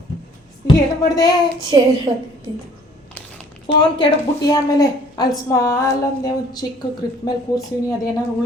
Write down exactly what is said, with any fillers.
ಏನು ಮಾಡಿದೆ ಫೋನ್ ಕೆಡಕ್ಬಿಟ್ಟು ಆಮೇಲೆ ಅಲ್ಲಿ ಸ್ಮಾಲ್ ಅಂದೆ ಒಂದು ಚಿಕ್ಕ ಗ್ರಿಪ್ ಮೇಲೆ ಕೂರ್ಸಿವ್ನಿ ಅದೇನಾದ್ರು